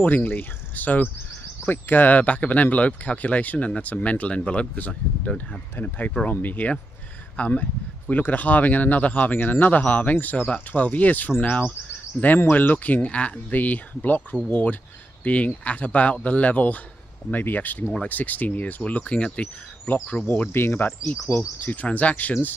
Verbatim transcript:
accordingly. So quick uh, back of an envelope calculation, and that's a mental envelope because I don't have pen and paper on me here. Um, if we look at a halving and another halving and another halving, so about twelve years from now, then we're looking at the block reward being at about the level, or maybe actually more like sixteen years, we're looking at the block reward being about equal to transactions.